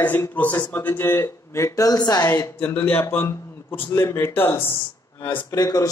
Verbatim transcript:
process मध्ये जे metals आहेत, generally आपण कुठले मेटल्स स्प्रे करू